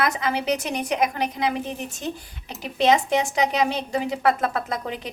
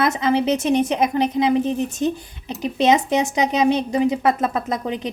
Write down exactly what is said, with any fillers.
মাছ আমি বেছে নিয়েছি। এখন এখানে আমি দিয়ে দিচ্ছি একটি পেঁয়াজ। পেঁয়াজটাকে আমি একদম যে পাতলা পাতলা করে কেটে